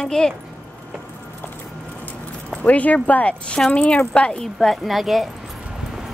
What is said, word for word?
Nugget. Where's your butt? Show me your butt, you butt nugget.